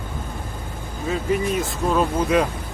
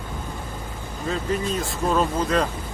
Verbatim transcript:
В Ірпені скоро буде